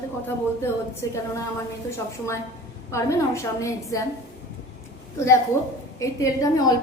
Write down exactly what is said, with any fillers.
কথা বলতে হচ্ছে, কেননা আমার মেয়ে তো সবসময় পারবে না, আমার সামনে এক্সাম। তো দেখো এই তেলটা আমি অল্প